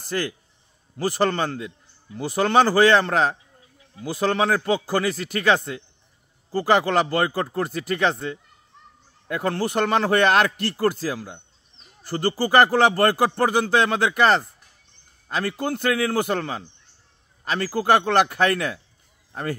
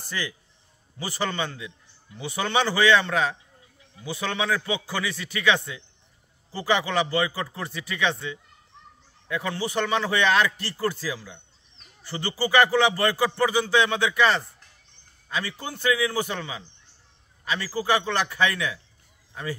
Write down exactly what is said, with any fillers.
সে মুসলমানদের মুসলমান হয়ে আমরা মুসলমানের পক্ষ নিয়েছি ঠিক আছে, কোকা কোলা বয়কট করছি ঠিক আছে, এখন মুসলমান হয়ে আর কি করছি আমরা? শুধু কোকা কোলা বয়কট পর্যন্ত আমাদের কাজ। আমি কোন শ্রেণীর মুসলমান? আমি কোকা কোলা খাই না, আমি